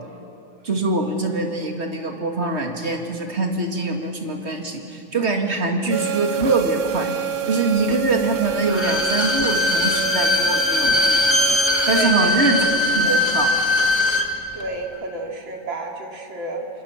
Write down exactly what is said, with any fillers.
就是我们这边的一个那个播放软件，就是看最近有没有什么更新，就感觉韩剧出的特别快，就是一个月它可能有两三部同时在播这种剧，但是好像日剧特别少。对，可能是吧，就是